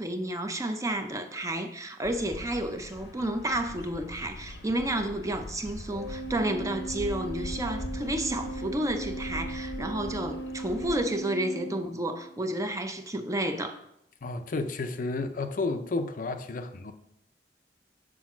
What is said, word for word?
腿你要上下的抬，而且它有的时候不能大幅度的抬，因为那样就会比较轻松，锻炼不到肌肉，你就需要特别小幅度的去抬，然后就重复的去做这些动作，我觉得还是挺累的。啊，这其实呃做做普拉提的很多